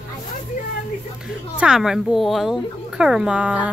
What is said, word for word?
Tamarind bowl, kurma.